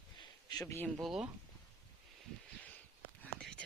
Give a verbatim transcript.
щоб їм було. Дивіться,